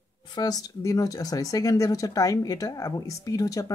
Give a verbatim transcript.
first দিন হচ্ছে sorry second দিন হচ্ছে টাইম এটা এবং স্পিড হচ্ছে আপনার